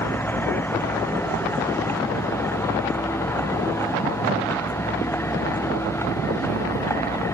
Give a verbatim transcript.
(no speech)